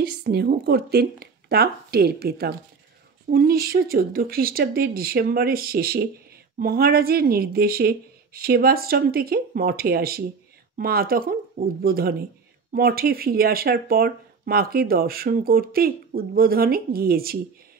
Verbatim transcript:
স্নেহ করতেন তা টের পেতাম। উনিশশো চোদ্দো খ্রিস্টাব্দের ডিসেম্বরের শেষে মহারাজের নির্দেশে সেবাশ্রম থেকে মঠে আসি। মা তখন উদ্বোধনে। মঠে ফিরে আসার পর মাকে দর্শন করতে উদ্বোধনে গিয়েছি।